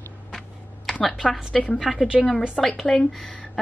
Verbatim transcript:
like plastic and packaging and recycling.